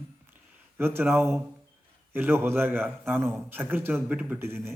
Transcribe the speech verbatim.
ಇವತ್ತು ನಾವು ಎಲ್ಲೋ ಹೋದಾಗ ನಾನು ಸಕ್ಕರೆ ತಿನ್ನೋದು ಬಿಟ್ಟು ಬಿಟ್ಟಿದ್ದೀನಿ.